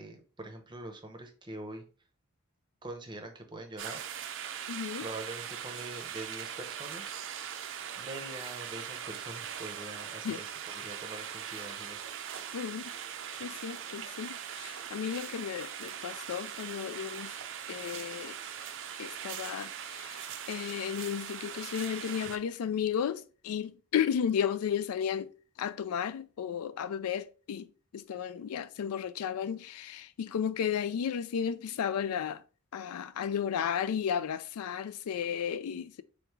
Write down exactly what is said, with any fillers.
eh, por ejemplo, los hombres que hoy consideran que pueden llorar, Ujú. probablemente con de de diez personas, media de esas personas podría hacer esto, podría tomar en consideración esto. Mm, es cierto, sí. A mí lo que me, me pasó cuando digamos, eh, estaba eh, en el instituto, sí, yo tenía varios amigos y digamos ellos salían a tomar o a beber y estaban ya, se emborrachaban y como que de ahí recién empezaban a, a, a llorar y a abrazarse y se-